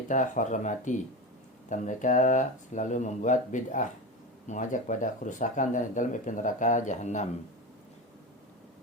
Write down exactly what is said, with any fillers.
Kita hormati, dan mereka selalu membuat bid'ah, mengajak pada kerusakan dan dalam api neraka Jahannam.